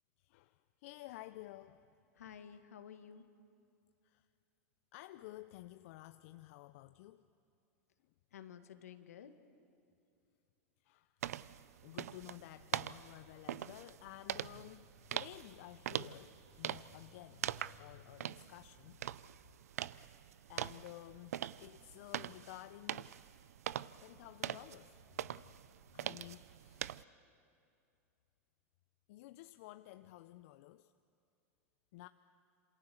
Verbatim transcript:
Hey, hi there. Hi, how are you? I'm good. Thank you for asking. How about you? I'm also doing good. Good to know that uh, you are well as well. And um, today we are here, you know, again for a discussion, and um, it's uh, regarding ten thousand dollars. I mean, you just want ten thousand dollars now.